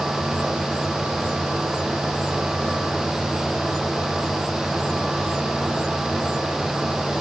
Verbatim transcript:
(no speech)